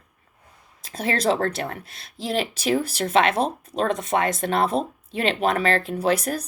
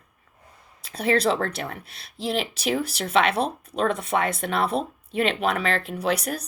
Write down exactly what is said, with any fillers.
So here's what we're doing. Unit two, Survival, Lord of the Flies, the novel. Unit one, American Voices,